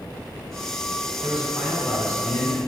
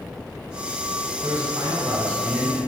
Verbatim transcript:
There's a final route in